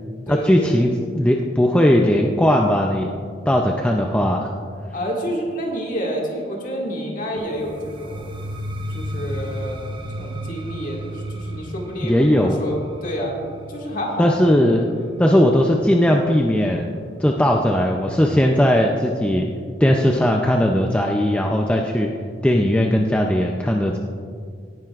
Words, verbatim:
那剧情连不会连贯吧？你倒着看的话，呃，就是那你也挺，我觉得你应该也有这种，就是这种经历，就是你说不定也有，如果说对呀、就是还但好。是但是我都是尽量避免这倒着来。我是先在自己电视上看的哪吒一，然后再去电影院跟家里人看的